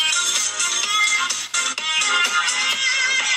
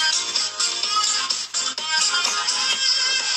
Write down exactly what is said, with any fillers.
(no speech)